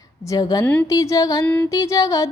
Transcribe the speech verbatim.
जगन्ति जगन्ति जगद्